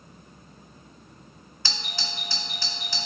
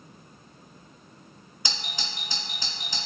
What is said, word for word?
(no speech)